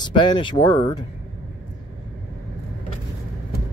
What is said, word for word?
Spanish word.